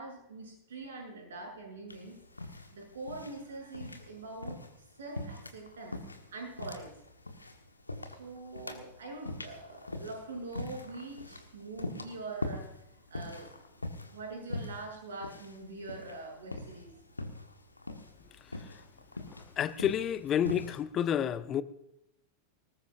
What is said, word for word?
mystery and dark elements, the core message is about self-acceptance and courage. So I would uh, love to know which movie or uh, uh, what is your last watch movie or uh, web series? Actually, when we come to the movie,